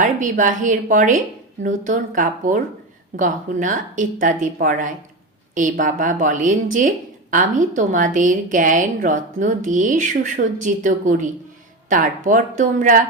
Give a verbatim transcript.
আর বিবাহের পরে নতুন কাপড় গহনা ইত্যাদি পরায়। এই বাবা বলেন যে আমি তোমাদের জ্ঞান রত্ন দিয়ে সুসজ্জিত করি, তারপর তোমরা